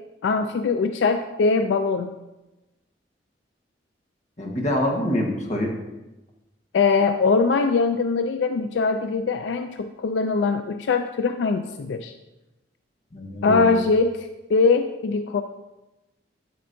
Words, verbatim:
Amfibi, uçak, D. Balon. Bir daha alabilir miyim bu soruyu? Ee, orman yangınlarıyla mücadelede en çok kullanılan uçak türü hangisidir? Hmm. A. Jet, B. Helikopter.